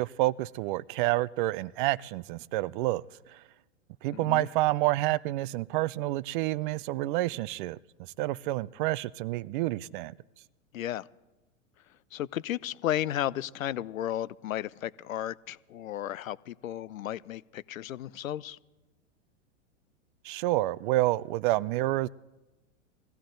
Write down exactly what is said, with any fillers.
focus toward character and actions instead of looks. People mm-hmm. might find more happiness in personal achievements or relationships instead of feeling pressure to meet beauty standards. Yeah. So could you explain how this kind of world might affect art or how people might make pictures of themselves? Sure. Well, without mirrors